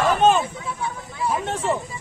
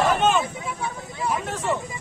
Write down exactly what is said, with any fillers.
Tamam. Hamdolsun.